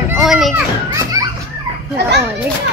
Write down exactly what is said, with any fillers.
Onig. Onig.